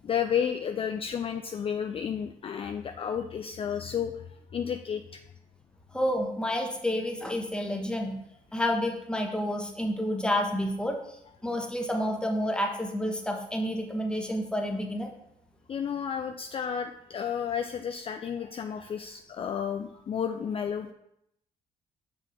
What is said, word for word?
The way the instruments waved in and out is uh, so intricate. Oh, Miles Davis is a legend. I have dipped my toes into jazz before, mostly some of the more accessible stuff. Any recommendation for a beginner? You know, I would start. Uh, I suggest starting with some of his uh, more mellow